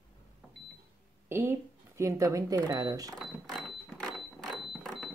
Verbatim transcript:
y ciento veinte grados.